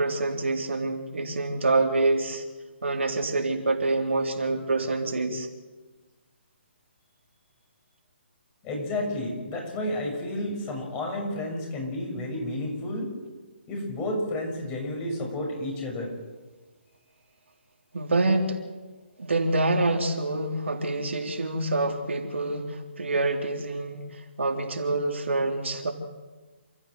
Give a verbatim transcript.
Presence isn't, isn't always uh, necessary, but emotional presence is. Exactly. That's why I feel some online friends can be very meaningful if both friends genuinely support each other. But then there are also uh, these issues of people prioritizing uh, virtual friends